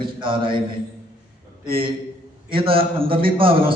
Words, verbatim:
ਵਿਚਕਾਰ ਆਏ ਨੇ ਤੇ ਇਹਦਾ ਅੰਦਰਲੀ ਭਾਵਨਾ